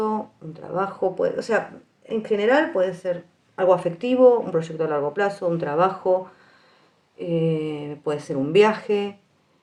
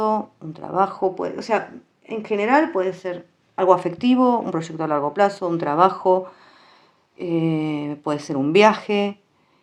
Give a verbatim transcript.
un trabajo, puede, o sea, en general puede ser algo afectivo, un proyecto a largo plazo, un trabajo, eh, puede ser un viaje,